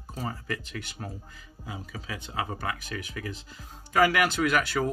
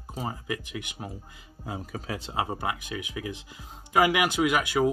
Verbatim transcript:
quite a bit too small um, compared to other Black Series figures. Going down to his actual